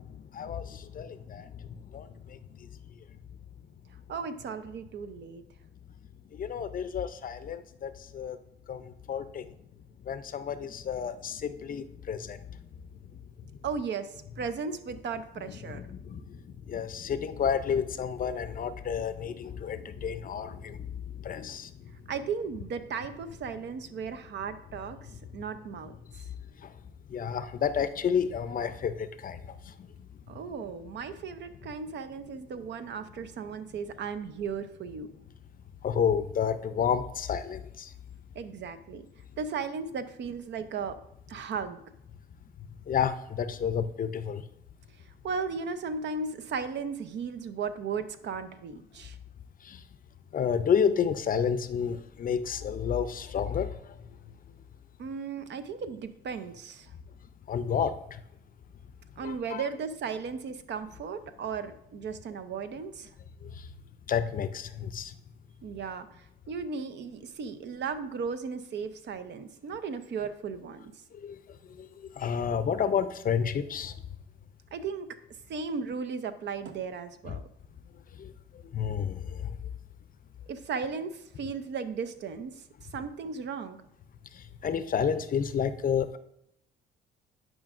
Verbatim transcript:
I was telling that don't make this weird. Oh, it's already too late. You know, there's a silence that's uh, comforting when someone is uh, simply present. Oh, yes, presence without pressure. Yes, sitting quietly with someone and not uh, needing to entertain or impress. I think the type of silence where heart talks, not mouths. Yeah, that actually uh, my favorite kind of. Oh, my favorite kind silence is the one after someone says, I'm here for you. Oh, that warm silence. Exactly. The silence that feels like a hug. Yeah, that's so beautiful. Well, you know, sometimes silence heals what words can't reach. Uh, do you think silence m- makes love stronger? Mm, I think it depends On what? on whether the silence is comfort or just an avoidance. That makes sense. Yeah, you need see, love grows in a safe silence, not in a fearful ones. Uh, what about friendships? I think same rule is applied there as well. If silence feels like distance, something's wrong. And if silence feels like uh,